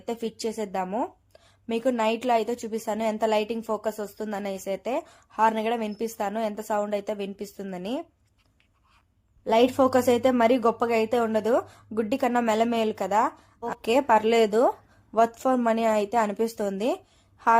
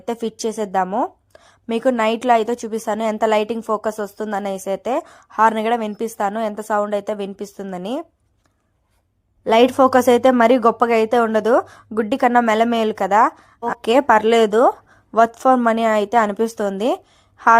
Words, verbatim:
అయితే ఫిట్ చేసేద్దాము. మీకు నైట్లో అయితే చూపిస్తాను ఎంత లైటింగ్ ఫోకస్ వస్తుంది అనేసి అయితే హార్న్ కూడా వినిపిస్తాను ఎంత సౌండ్ అయితే వినిపిస్తుందని. లైట్ ఫోకస్ అయితే మరీ గొప్పగా అయితే ఉండదు, గుడ్డి కన్నా మెల్లమేలు కదా, ఓకే పర్లేదు వర్త్ ఫర్ మనీ అయితే అనిపిస్తుంది.